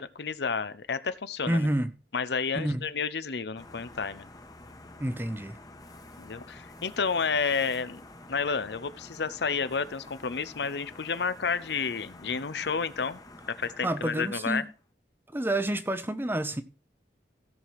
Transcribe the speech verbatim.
tranquilizar. É, até funciona, né? Uhum. Mas aí antes de Uhum. dormir eu desligo, eu não ponho timer, Entendi. entendeu? Então, é... Nailan, eu vou precisar sair agora, tem uns compromissos, mas a gente podia marcar de, de ir num show, então. Já faz tempo Ah, que nós dois podemos não sim. vai. Pois é, a gente pode combinar assim.